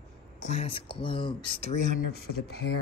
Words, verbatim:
Glass globes, three hundred for the pair.